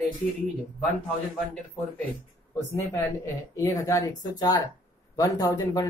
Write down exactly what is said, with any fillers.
eighty read one thousand one hundred four पे उसने पहले एक हजार एक सौ चार वन थाउजेंड वन